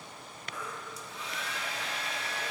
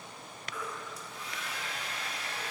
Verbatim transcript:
(no speech)